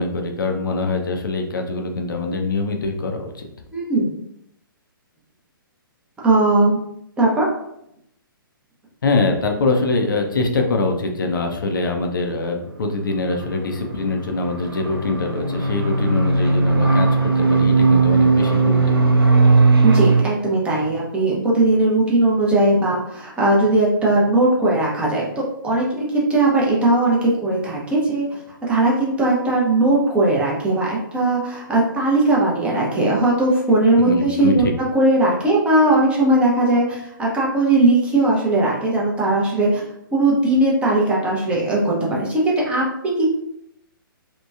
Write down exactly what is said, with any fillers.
মনে করি। কারণ মনে হয় যে আসলে এই কাজগুলো কিন্তু আমাদের নিয়মিতই করা উচিত। হুম, হুম। আ তারপর? হ্যাঁ, তারপর আসলে আ চেষ্টা করা উচিত যেন আসলে আমাদের আ প্রতিদিনের আসলে ডিসিপ্লিনের জন্য আমাদের যে রুটিনটা রয়েছে, সেই রুটিন অনুযায়ী যেন আমরা কাজ করতে পারি, এটা কিন্তু অনেক বেশি গুরুত্বপূর্ণ। জি, একদমই তাই। আপনি প্রতিদিনের রুটিন অনুযায়ী বা আ যদি একটা নোট করে রাখা যায়। তো অনেকের ক্ষেত্রে আবার এটাও অনেকে করে থাকে যে তারা কিন্তু একটা নোট করে রাখে বা একটা আ তালিকা বানিয়ে রাখে। হয়তো ফোনের হুম, মধ্যে সেই একদমই ঠিক। নোটটা করে রাখে বা অনেক সময় দেখা যায় আ কাগজে লিখেও আসলে রাখে যেন তারা আসলে পুরো দিনের তালিকাটা আসলে আ করতে পারে। সেক্ষেত্রে আপনি কি